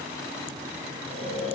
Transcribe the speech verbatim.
(no speech)